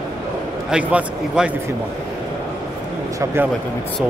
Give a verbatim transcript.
Iguais de filmar. Deixa eu abrir a live para mim.